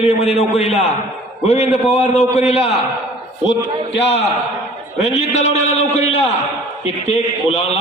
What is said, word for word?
मध्ये नोकरीला, गोविंद पवार नोकरीला, त्या रणजित नलवडेला नोकरीला, कित्येक मुलांना